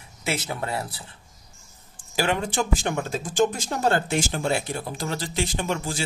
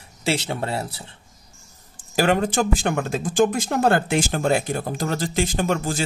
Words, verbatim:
তেইশ নম্বরের অ্যান্সার। এবার আমরা চব্বিশ নম্বরটা দেখবো। চব্বিশ নম্বর আর তেইশ নম্বর একই রকম। তোমরা যদি তেইশ নম্বর বুঝে